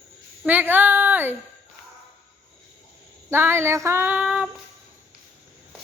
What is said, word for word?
เมกเอ้ยได้แล้วครับ